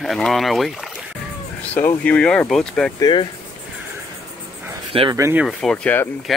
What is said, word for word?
and we're on our way. So here we are, boat's back there. I've never been here before, Captain. Captain